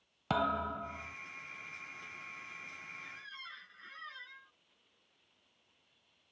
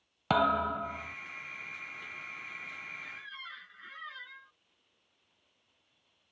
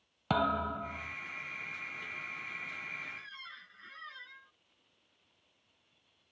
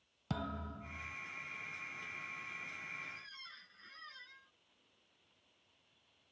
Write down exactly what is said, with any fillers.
(no speech)